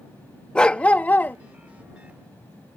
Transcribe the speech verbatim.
(no speech)